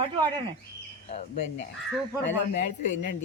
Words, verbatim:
പിന്നെ മേടിച്ച് തിന്നണ്ടി.